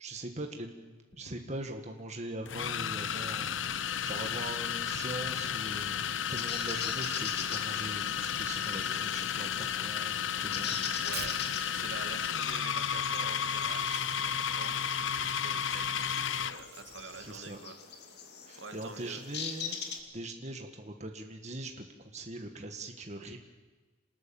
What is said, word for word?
J'essaye pas de les... J'essaye pas genre d'en manger avant ou avant... Genre avant une séance ou quasiment de la journée, tu sais, tu peux en manger tout ce que c'est dans la journée, tu peux en prendre quand tu es c'est la à travers la journée, quoi. Ouais, et en déjeuner, déjeuner, genre ton repas du midi, je peux te conseiller le classique riz.